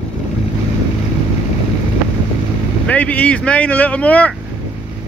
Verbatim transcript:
Maybe ease main a little more.